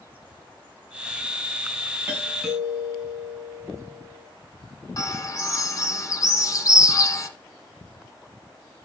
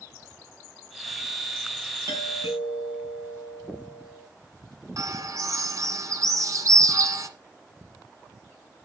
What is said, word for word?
(no speech)